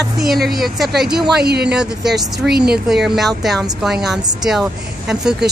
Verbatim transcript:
That's the interview, except I do want you to know that there's three nuclear meltdowns going on still, and Fukushima